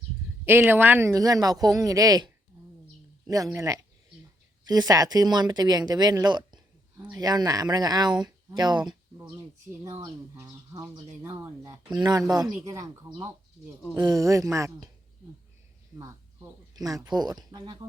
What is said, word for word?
เอราวัณอยู่เพื่อนเบาคงอยู่เด้เรื่องนี่แหละคือสาถือมอนไปตะเวียงตะเว้นโลดเจ้าหนามันก็เอาจองบ่แม่นสินอนหาห้องบ่ได้นอนแหละมันนอนบ่นี่ก็ดังของมกเออหมากหมากโพดหมากโพด